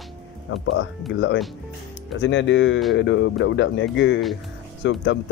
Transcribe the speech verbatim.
Nampak lah, gelap kan. Kat sini ada ada budak-budak berniaga. So